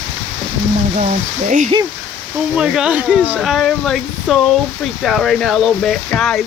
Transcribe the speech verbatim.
Oh my gosh, babe. Oh my gosh, I am like so freaked out right now a little bit, guys.